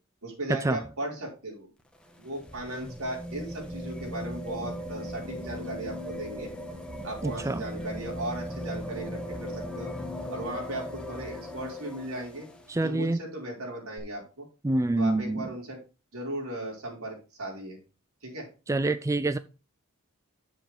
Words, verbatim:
उसपे जाके अच्छा। आप पढ़ सकते हो। वो फाइनेंस का इन सब चीजों के बारे में बहुत अ, सटीक जानकारी आपको देंगे। आप वहाँ से अच्छा। जानकारी और अच्छी जानकारी इकट्ठी कर सकते हो। और वहाँ पे आपको थोड़े एक्सपर्ट्स भी मिल जाएंगे जो चलिए। मुझसे तो बेहतर बताएंगे आपको। तो आप एक बार हम्म। उनसे जरूर अ, संपर्क साधिए। ठीक है। चलिए ठीक है सर।